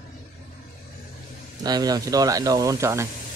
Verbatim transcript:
Đây bây giờ sẽ đo lại đầu con chợ này.